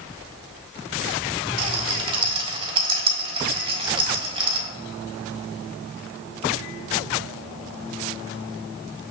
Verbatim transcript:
(no speech)